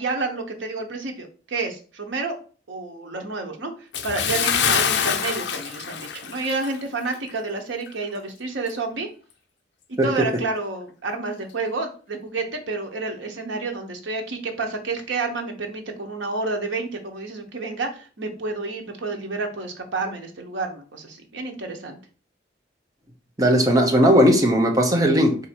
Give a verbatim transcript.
y hablar lo que te digo al principio, ¿qué es? ¿Romero o los nuevos, no? Para ya no los intermedios, les han dicho, ¿no? Y era gente fanática de la serie que ha ido a vestirse de zombie, y todo era, claro, armas de fuego, de juguete, pero era el escenario donde estoy aquí. ¿Qué pasa? ¿Qué, qué arma me permite con una horda de veinte, como dices, que venga, me puedo ir, me puedo liberar, puedo escaparme de este lugar, una cosa así? Bien interesante. Dale, suena, suena buenísimo, me pasas el link.